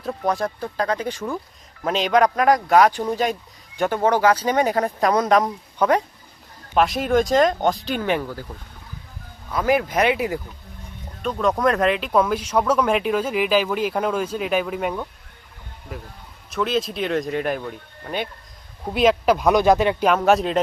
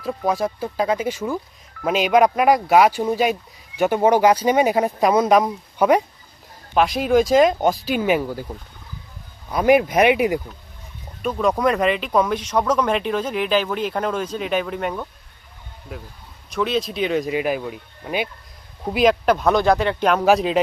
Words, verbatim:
পঁচাত্তর টাকা থেকে শুরু। মানে এবার আপনারা গাছ অনুযায়ী যত বড় গাছ নেবেন এখানে তেমন দাম হবে। পাশেই রয়েছে অস্টিন ম্যাঙ্গো, দেখুন আমের ভ্যারাইটি, দেখুন কত রকমের ভ্যারাইটি, কম বেশি সব রকম ভ্যারাইটি রয়েছে। রেড আইভরি এখানেও রয়েছে, রেড আইভরি ম্যাঙ্গো দেখুন ছড়িয়ে ছিটিয়ে রয়েছে রেড আইভরি, মানে খুবই একটা ভালো জাতের একটি আম গাছ রেড